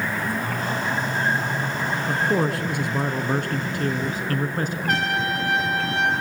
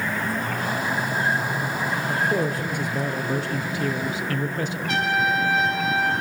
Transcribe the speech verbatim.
Of course, Missus Bartle burst into tears and requested